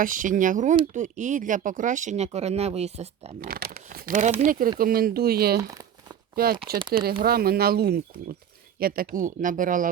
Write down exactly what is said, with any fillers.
покращення ґрунту і для покращення кореневої системи. Виробник рекомендує п'ять-чотири грами на лунку. От я таку набирала